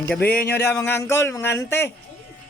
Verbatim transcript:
Gabihin nyo na mga uncle, mga ante.